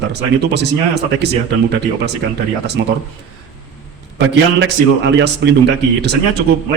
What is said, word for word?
Selain itu posisinya strategis ya dan mudah dioperasikan dari atas motor. Bagian leg seal alias pelindung kaki desainnya cukup